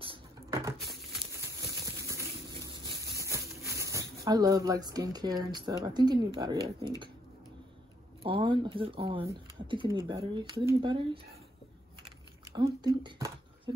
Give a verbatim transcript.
I love like skincare and stuff. I think it needs battery, I think. On, because it's on. I think it needs batteries. Does it need batteries? I don't think.